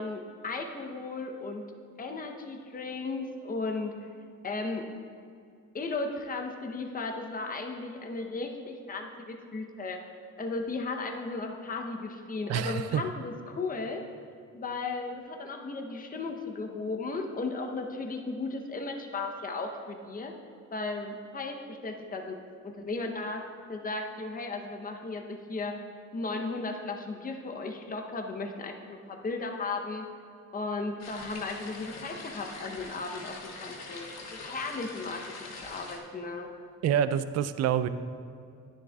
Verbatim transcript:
ähm, Alkohol und Energy Drinks und ähm, Elotrans geliefert. Das war eigentlich eine richtig ranzige Tüte. Also die hat einfach nur nach Party geschrien. Aber wir fanden das cool, weil das hat dann auch wieder die Stimmung so gehoben und auch natürlich ein gutes Image war es ja auch für die, weil, hey, du stellst dich da so als Unternehmer dar, der sagt, jo, hey, also wir machen jetzt hier neunhundert Flaschen Bier für euch locker, wir möchten einfach nur ein paar Bilder haben. Und dann haben wir einfach eine gute Zeit gehabt an dem Abend auf dem Tanzweg. Es ist herrlich, im Marketing zu arbeiten, ne? Ja, das, das glaube ich.